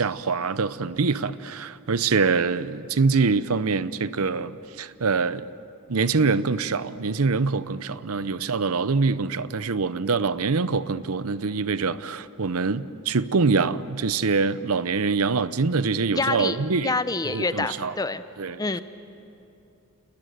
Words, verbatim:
下滑的很厉害，而且经济方面这个呃年轻人更少，年轻人口更少，那有效的劳动力更少，但是我们的老年人口更多，那就意味着我们去供养这些老年人养老金的这些有效劳动力压力也越大，对对，嗯。